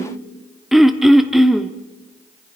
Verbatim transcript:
(no speech)